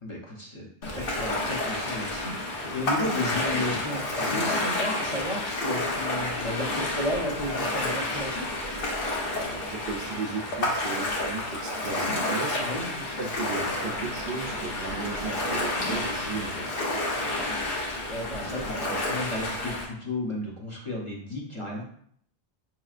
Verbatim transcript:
Bah, écoute, c'est très clair, très compris, merci. Et au niveau des aménagements, est-ce que c'est clair de savoir si euh, la carte scolaire a été informatique? Il y a aussi des études sur l'électronique, et cetera. Mais c'est vrai que tu fais de très peu de choses, donc l'aménagement collectif aussi. Ouais, bah, en fait, on a on a décidé plutôt même de construire des digues carrément.